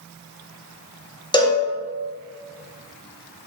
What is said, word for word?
(no speech)